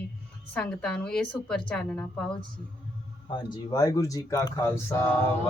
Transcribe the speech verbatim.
ਸੰਗਤਾਂ ਨੂੰ ਇਹ ਸੁਪਰ ਚਾਨਣਾ ਪਾਓ ਜੀ। ਹਾਂਜੀ, ਵਾਹਿਗੁਰੂ ਜੀ ਕਾ ਖਾਲਸਾ।